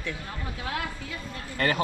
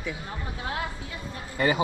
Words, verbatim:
Eres